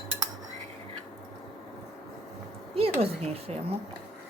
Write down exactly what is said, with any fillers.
І розвішуємо.